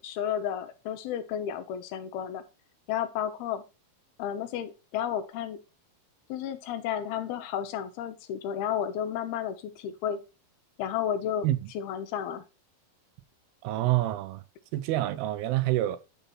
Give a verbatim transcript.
所有的都是跟摇滚相关的，然后包括呃那些，然后我看就是参加人他们都好享受其中，然后我就慢慢的去体会，然后我就嗯，喜欢上了。哦，是这样哦，原来还有